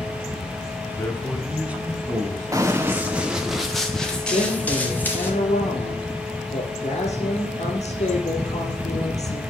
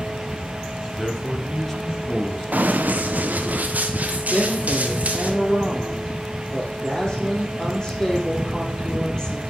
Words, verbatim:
Therefore, he is composed. Spin in the same alone, but dazzling, unstable confluence